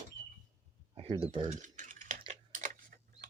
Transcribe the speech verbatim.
I hear the bird.